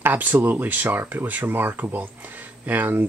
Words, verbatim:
absolutely sharp. It was remarkable. And